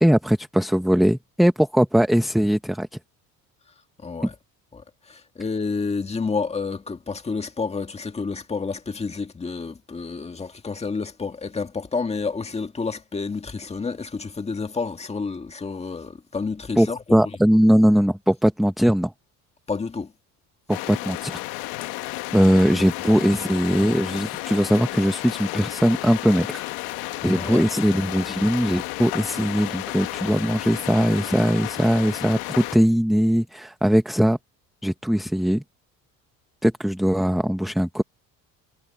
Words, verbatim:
et après tu passes au volley et pourquoi pas essayer tes raquettes. Ouais, ouais. Et dis-moi, euh, que- parce que le sport, euh, tu sais que le sport, l'aspect physique, de, euh, genre qui concerne le sport est important, mais il y a aussi tout l'aspect nutritionnel. Est-ce que tu fais des efforts sur, le- sur euh, ta Pour nutrition pour... pas, euh, non, non, non, non, pour pas te mentir, non, Pas du tout. pour pas te mentir. Euh, j'ai beau essayer, je- tu dois savoir que je suis une personne un peu maigre. J'ai beau Ouais. essayer le régime, j'ai beau essayer, donc euh, tu dois manger ça et ça et ça et ça, protéiné, avec ça, j'ai tout essayé. Peut-être que je dois embaucher un coach